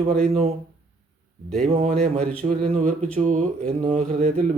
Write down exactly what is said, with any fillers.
പറയുന്നു, ദൈവം അവനെ മരിച്ചവരിൽ നിന്ന് ഉയർപ്പിച്ചു എന്ന് ഹൃദയത്തിൽ